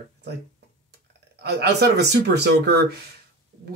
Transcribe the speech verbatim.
It's like, outside of a super soaker,